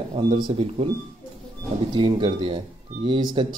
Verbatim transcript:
अंदर से बिल्कुल अभी क्लीन कर दिया है। ये इसका